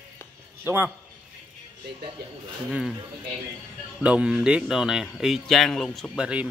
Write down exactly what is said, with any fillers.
Đúng không? Ừ. Đùm điếc đâu nè, y chang luôn Super Rim.